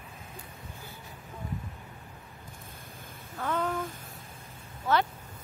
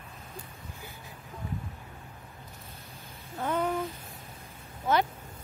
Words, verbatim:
Oh, what?